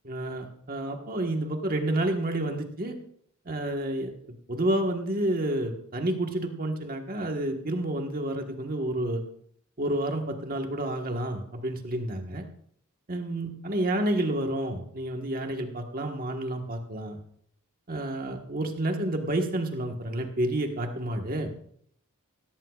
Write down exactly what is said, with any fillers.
அ அ அப்போ இந்த பக்கம் ரெண்டு நாளைக்கு முன்னாடி வந்துச்சு. அ பொதுவா வந்து தண்ணி குடிச்சுட்டு போனுச்சுனாக்கா, அது திரும்ப வந்து வர்றதுக்கு வந்து ஒரு ஒரு வாரம் பத்து நாள் கூட ஆகலாம் அப்படின்னு சொல்லியிருந்தாங்க. ம் ஆனா யானைகள் வரும். நீங்க வந்து யானைகள் பார்க்கலாம், மான்லாம் பார்க்கலாம். அ ஒரு சில நேரத்தில இந்த பைசன் சொல்லுவாங்க பாருங்களேன், பெரிய காட்டு மாடு.